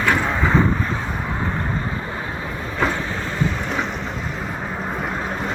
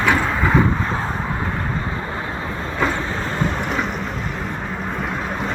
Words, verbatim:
(no speech)